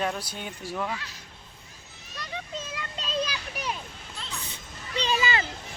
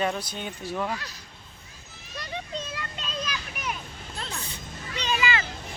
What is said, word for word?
નજારો છે તો જો